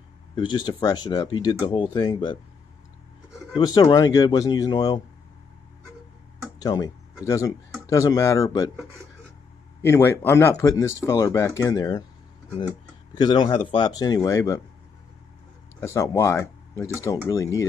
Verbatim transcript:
It was just to freshen up. He did the whole thing, but it was still running good. Wasn't using oil. Tell me. It doesn't doesn't matter, but anyway, I'm not putting this feller back in there and then, because I don't have the flaps anyway, but that's not why. I just don't really need it.